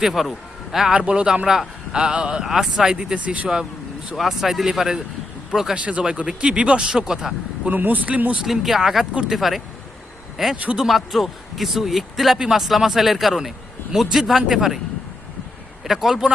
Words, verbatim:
দিতে পারো। হ্যাঁ, আর বলো তো আমরা আশ্রয় দিতেছি, আশ্রয় দিলে পারে প্রকাশ্যে জবাই করবে। কি বিভৎস কথা! কোনো মুসলিম মুসলিমকে আঘাত করতে পারে? হ্যাঁ, শুধুমাত্র কিছু ইখতিলাফি মাসলা মাসাইলের কারণে মসজিদ ভাঙতে পারে? এটা কল্পনা